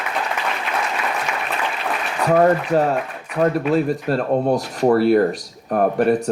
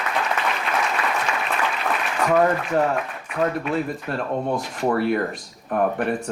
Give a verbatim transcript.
It's hard, uh, it's hard to believe it's been almost four years, uh, but it's